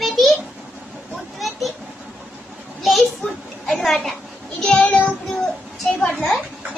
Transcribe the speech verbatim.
పెట్టి ముద్దు పెట్టి ప్లేస్ ఫుడ్ అన్నమాట. ఇది నేను ఇప్పుడు చేయబోతున్నా.